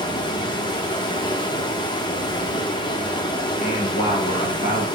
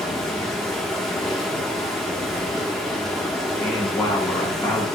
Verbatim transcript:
Wow, wow.